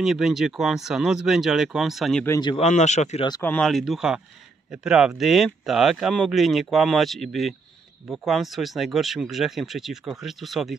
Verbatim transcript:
Nie będzie kłamstwa, noc będzie, ale kłamstwa nie będzie. Anna Szafira skłamali ducha prawdy, tak, a mogli nie kłamać, i by, bo kłamstwo jest najgorszym grzechem przeciwko Chrystusowi.